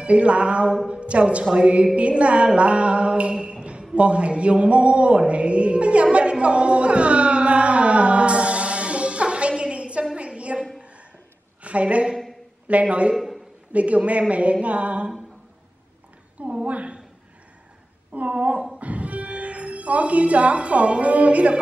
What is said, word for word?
你鬧就隨便啦鬧，我係要摸你乜嘢乜你講啊？冇解嘅你真係啊！係咧，靚女，你叫咩名啊？我啊，我我叫做阿鳳呢度。